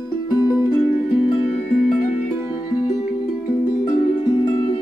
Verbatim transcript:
(no speech)